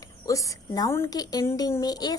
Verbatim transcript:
उस नाउन की एंडिंग में ए